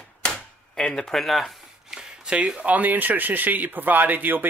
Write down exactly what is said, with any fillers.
in the printer. So on the instruction sheet you provided, you'll